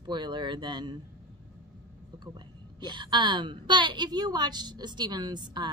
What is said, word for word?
spoiler, then look away. Yeah. Um, but if you watched Steven's uh,